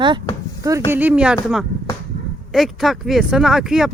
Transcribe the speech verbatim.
Heh, dur geleyim yardıma. Ek takviye. Sana akü yap.